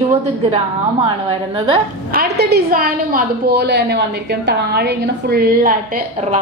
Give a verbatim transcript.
ഇരുപത് ഗ്രാം ആണ് വരുന്നത്. അടുത്ത ഡിസൈനും അതുപോലെ തന്നെ വന്നിരിക്കും. താഴെ ഇങ്ങനെ ഫുള്ളായിട്ട്